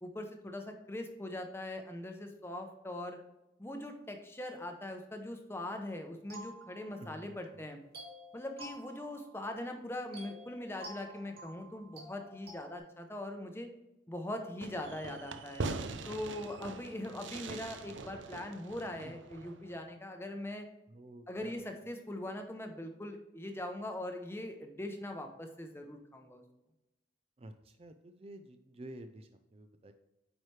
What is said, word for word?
ऊपर से थोड़ा-सा क्रिस्प हो जाता है, अंदर से सॉफ्ट और वो जो टेक्सचर आता है, उसका जो स्वाद है, उसमें जो खड़े मसाले हुँ। पड़ते हैं, मतलब कि वो जो स्वाद है ना पूरा मि कुल मिला-जुला के मैं कहूँ तो बहुत ही ज़्यादा अच्छा था और मुझे बहुत ही ज़्यादा याद आता है। तो अभी अभी मेरा एक बार प्लान हो रहा है यूपी जाने का, अगर मैं अगर ओके। ये सक्सेसफुल हुआ ना तो मैं बिल्कुल ये जाऊँगा और ये डिश ना वापस से ज़रूर खाऊँगा उसको। अच्छा, तो जो ये ज जो ये डिश आपने अभी बताई